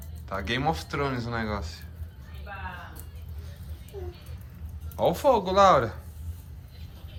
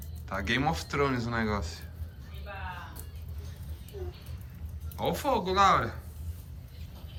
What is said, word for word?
Tá Game of Thrones o negócio. Olha o fogo, Laura.